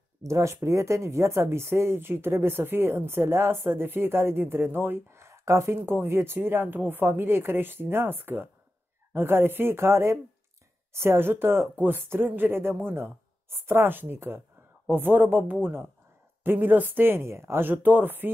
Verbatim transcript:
Dragi prieteni, viața bisericii trebuie să fie înțeleasă de fiecare dintre noi ca fiind conviețuirea într-o familie creștinească, în care fiecare se ajută cu o strângere de mână strașnică, o vorbă bună, prin milostenie, ajutor fiind